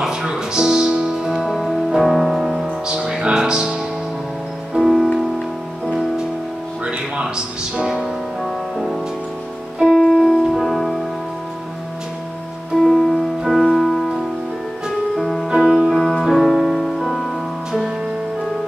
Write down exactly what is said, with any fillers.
through us. So we ask you, where do you want us this year?